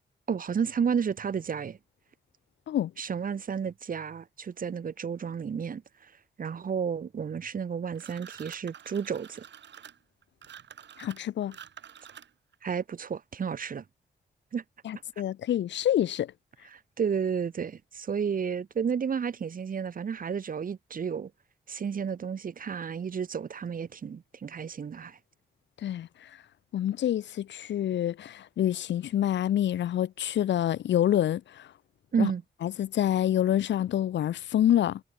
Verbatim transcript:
哦，好像参观的是他的家耶，哦，沈万三的家就在那个周庄里面。然后我们吃那个万三蹄是猪肘子，好吃不？还不错，挺好吃的。下次可以试一试。对对对对对，所以对那地方还挺新鲜的。反正孩子只要一直有新鲜的东西看，一直走，他们也挺挺开心的还。对，我们这一次去旅行去迈阿密，然后去了游轮，然后嗯，孩子在游轮上都玩疯了。